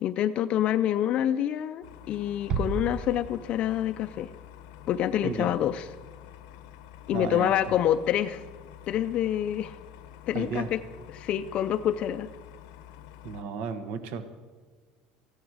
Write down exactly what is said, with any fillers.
Intento tomarme una al día y con una sola cucharada de café, porque antes le echaba dos y no, me tomaba como tres, tres de tres cafés, sí, con dos cucharadas. No, es mucho.